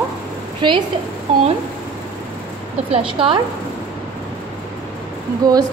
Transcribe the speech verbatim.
traced on the flashcard goes